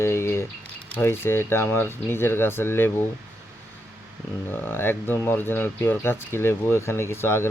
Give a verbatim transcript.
হয়েছে। এটা আমার নিজের গাছের লেবু, একদম অরিজিনাল পিওর কাচকি লেবু। এখানে কিছু আগের